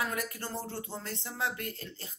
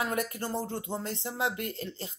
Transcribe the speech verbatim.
ولكنه موجود، هو ما يسمى بالاختلاف